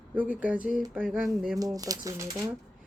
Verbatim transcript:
여기까지 빨간 네모 박스입니다.